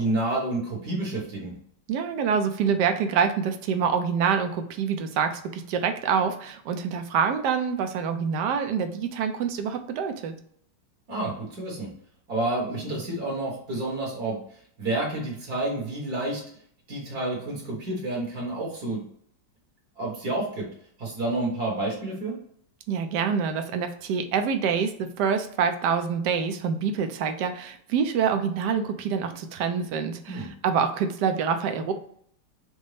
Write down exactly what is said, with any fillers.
Original und Kopie beschäftigen. Ja, genau, so viele Werke greifen das Thema Original und Kopie, wie du sagst, wirklich direkt auf und hinterfragen dann, was ein Original in der digitalen Kunst überhaupt bedeutet. Ah, gut zu wissen. Aber mich interessiert auch noch besonders, ob Werke, die zeigen, wie leicht digitale Kunst kopiert werden kann, auch so, ob es die auch gibt. Hast du da noch ein paar Beispiele für? Ja, gerne. Das N F T Every Days, The First fünftausend Days von Beeple zeigt ja, wie schwer Original und Kopie dann auch zu trennen sind. Hm. Aber auch Künstler wie Raphael